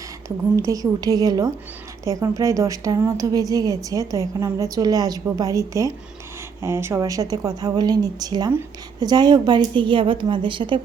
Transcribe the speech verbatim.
তো ঘুম থেকে উঠে গেল। তো এখন প্রায় দশটার মতো বেজে গেছে। তো এখন আমরা চলে আসব বাড়িতে, সবার সাথে কথা বলে নিচ্ছিলাম। তো যাই হোক, বাড়িতে গিয়ে আবার তোমাদের সাথে